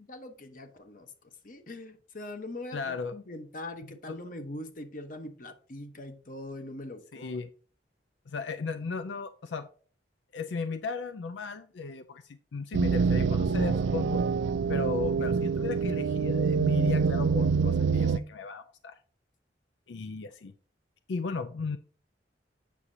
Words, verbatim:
ya lo que ya conozco, ¿sí? O sea, no me voy a poner a Claro, inventar y qué tal no to- me gusta y pierda mi platica y todo y no me lo como. sí. O sea, eh, no, no, no, o sea, eh, si me invitaran, normal, eh, porque sí, sí me interesaría conocer, supongo. Pero, claro, si yo tuviera que elegir, eh, me iría, claro, por cosas que yo sé que me van a gustar. Y así. Y bueno, mm,